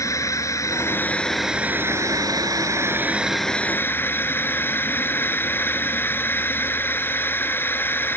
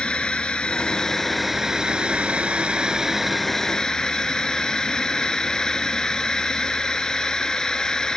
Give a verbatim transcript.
(no speech)